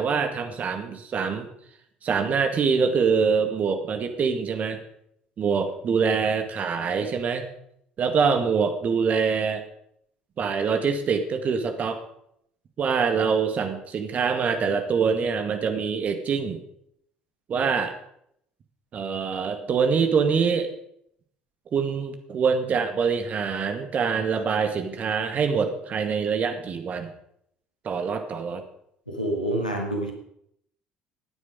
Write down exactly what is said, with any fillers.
ว่าทำสามสามสามหน้าที่ก็คือหมวกมาร์เก็ตติ้งใช่ไหมหมวกดูแลขายใช่ไหมแล้วก็หมวกดูแลฝ่ายโลจิสติกก็คือสต็อกว่าเราสั่งสินค้ามาแต่ละตัวเนี่ยมันจะมีเอจจิ้งว่าเอ่อตัวนี้ตัวนี้คุณควรจะบริหารการระบายสินค้าให้หมดภายในระยะกี่วันต่อล็อตต่อล็อตโอ้โหงานดู